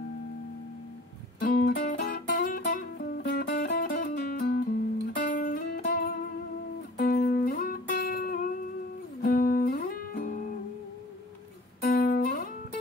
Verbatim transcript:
(no speech)